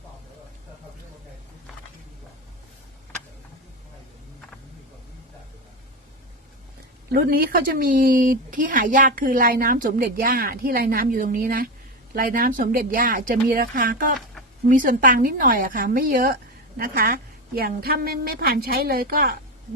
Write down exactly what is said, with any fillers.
รุ่นนี้เขาจะมีที่หายากคือลายน้ำสมเด็จย่าที่ลายน้ำอยู่ตรงนี้นะลายน้ำสมเด็จย่าจะมีราคาก็มีส่วนต่างนิดหน่อยอะค่ะไม่เยอะนะคะอย่างถ้าไม่ไม่ผ่านใช้เลยก็